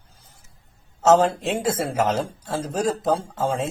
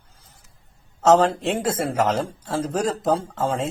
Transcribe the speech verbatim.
அவன் எங்கு சென்றாலும் அந்த விருப்பம் அவனை